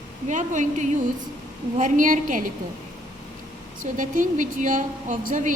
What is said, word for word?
you are going to use vernier caliper. So the thing which you are observing